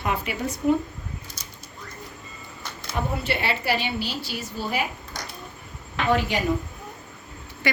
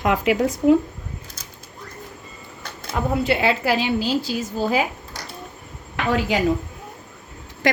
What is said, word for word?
Half table spoon. अब हम जो ऐड कर रहे हैं मेन चीज़ वो है ऑरिगेनो।